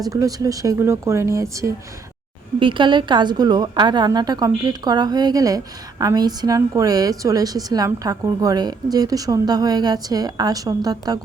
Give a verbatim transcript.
কাজগুলো ছিল সেগুলো করে নিয়েছি। বিকালের কাজগুলো আর রান্নাটা কমপ্লিট করা হয়ে গেলে আমি স্নান করে চলে এসেছিলাম ঠাকুর ঘরে, যেহেতু সন্ধ্যা হয়ে গেছে আর সন্ধ্যাটা